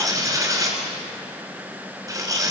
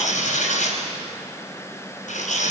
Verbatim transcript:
(no speech)